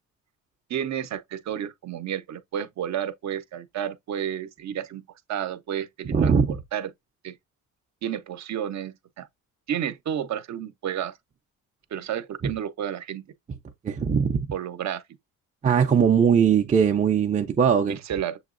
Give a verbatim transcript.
Tienes accesorios como miércoles, puedes volar, puedes saltar, puedes ir hacia un costado, puedes teletransportarte, tiene pociones, o sea, tiene todo para hacer un juegazo. Pero ¿sabes por qué no lo juega la gente? ¿Qué? Por lo gráfico, Ah, es como muy, ¿qué? Muy, muy anticuado, ¿o qué? pixel art.